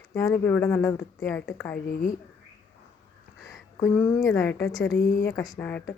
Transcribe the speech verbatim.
ഞാനിപ്പോൾ ഇവിടെ നല്ല വൃത്തിയായിട്ട് കഴുകി കുഞ്ഞതായിട്ട് ചെറിയ കഷ്ണമായിട്ട്